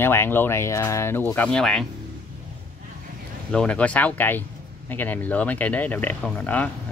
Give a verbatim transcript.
Các bạn, lô này uh, nuôi cua công nha các bạn. Lô này có sáu cây. Mấy cây này mình lựa mấy cây đế đẹp đẹp không rồi đó.